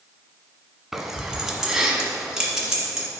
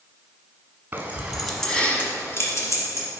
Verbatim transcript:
(no speech)